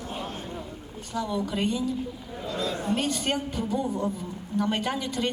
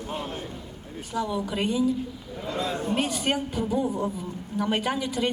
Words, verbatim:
Слава Україні! Мій син пробув на Майдані